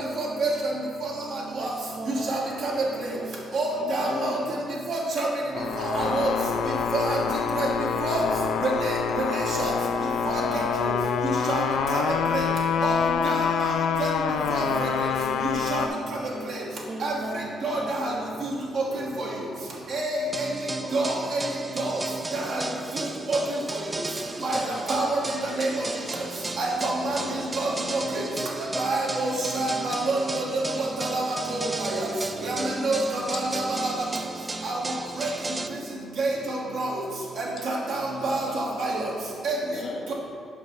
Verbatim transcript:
salvation before Mamadua, you shall become a plain. Oh, that mountain before Charity, before our before Antichrist, before the, the nations, before country, you shall become a plain. Oh, that mountain before Frederick, you shall become a plain. Every door that has refused to open for you, any door, any door that has refused to open for you, by the power in the name of Jesus, I command this door to open. The Bible says, my Lord, I will break this gate of bronze and cut down bars of iron. Any